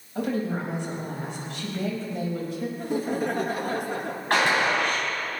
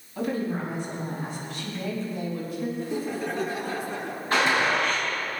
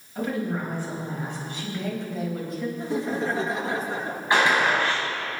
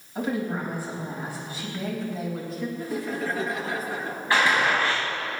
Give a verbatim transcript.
Opening her eyes at last, she begged they would give her